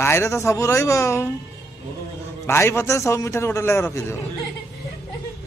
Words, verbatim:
भाई तो सब रही भाई पते सब मिठा गोटे लगा रखी दियो।